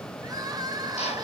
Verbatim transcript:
(no speech)